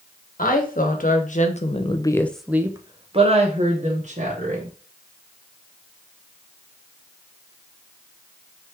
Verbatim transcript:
I thought our gentlemen would be asleep, but I heard them chattering.